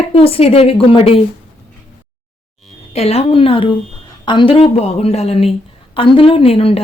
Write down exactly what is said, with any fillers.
శ్రీదేవి గుమ్మడి. ఎలా ఉన్నారు? అందరూ బాగుండాలని, అందులో నేనుండాలి.